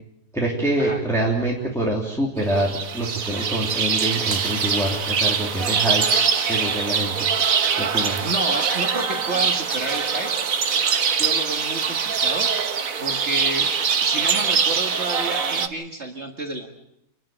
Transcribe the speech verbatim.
¿Crees que Ajá. realmente podrán superar lo que fue son Endgame e Infinity War? O sea, la cuestión de hype que le dio a la gente. ¿Qué opinas? No, no creo que puedan superar el hype. Yo lo veo muy complicado porque, si no me recuerdo, todavía Endgame salió antes de la